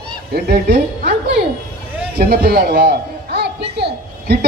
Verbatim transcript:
ఏంటేంటి చిన్న పిల్లాడువా?